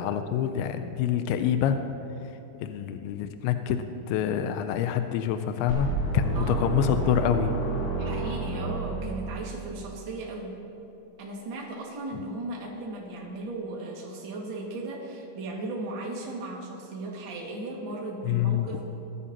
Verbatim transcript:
على طول، يعني دي الكئيبة اللي اتنكدت على أي حد يشوفها، فاهمة؟ كانت متقمصة الدور قوي. حقيقي اه كانت عايشة في الشخصية قوي. انا سمعت اصلا ان هم قبل ما بيعملوا آه، شخصيات زي كده بيعملوا معايشة مع شخصيات حقيقية مرت بالموقف مم.